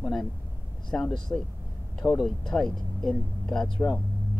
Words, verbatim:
when I'm sound asleep, totally tight in God's realm.